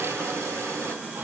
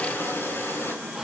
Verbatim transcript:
(no speech)